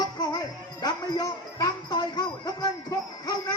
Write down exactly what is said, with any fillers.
เข้าให้ดำไม่ยอมดำต่อยเข้าน้ำเงินชกเข้าหน้า